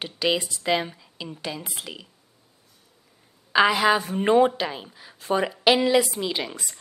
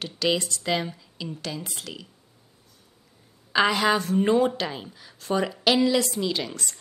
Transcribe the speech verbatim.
to taste them intensely. I have no time for endless meetings